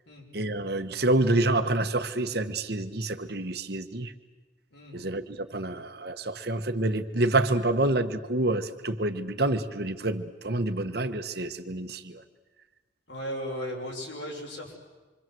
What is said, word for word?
Mmh. Et heu, c'est là où les gens apprennent à surfer, c'est avec C S D, c'est à côté du C S D. Et Mmh. c'est là qu'ils apprennent à à surfer, en fait, mais les les vagues sont pas bonnes là, du coup, heu, c'est plutôt pour les débutants, mais si tu veux des vrais vraiment des bonnes vagues, c'est c'est Bonny ouais. Ouais, ouais, ouais, moi aussi, ouais, je surfe